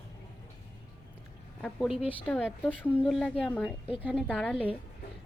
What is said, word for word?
আর পরিবেশটাও এত সুন্দর লাগে আমার, এখানে দাঁড়ালে